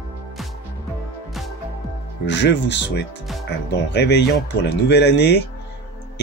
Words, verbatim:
Je vous souhaite un bon réveillon pour la nouvelle année